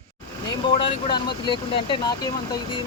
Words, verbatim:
నేను పోవడానికి కూడా అనుమతి లేకుండా అంటే నాకేమంత ఇది